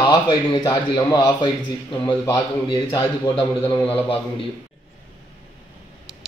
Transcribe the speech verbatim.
Of ஆயிடுங்க, charge இல்லாம of ஆயிடுச்சு. நம்ம அது பார்க்க முடியாது, சார்ஜ் போட்டா மட்டும் தான் நம்மளால பார்க்க முடியும்.